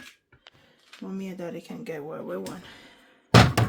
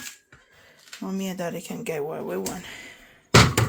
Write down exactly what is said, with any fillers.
Mommy and Daddy can get what we want.